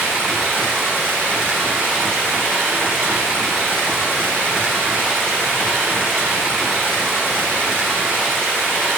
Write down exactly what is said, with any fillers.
(no speech)